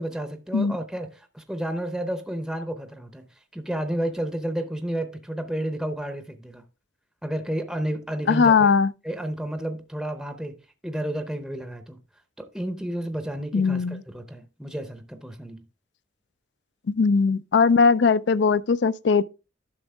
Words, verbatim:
बचा सकते हो। हम्म। और खैर उसको जानवर से ज्यादा उसको इंसान को खतरा होता है, क्योंकि आदमी भाई चलते चलते कुछ नहीं भाई छोटा पेड़ ही दिखा उखाड़ के फेंक देगा। अगर कहीं अनइवन जगह, हाँ। कहीं अनको मतलब थोड़ा वहां पे इधर उधर कहीं पे भी लगा है तो तो इन चीजों से बचाने की खासकर हम्म। जरूरत है, मुझे ऐसा लगता है पर्सनली। हम्म। और मैं घर पे बोलती हूँ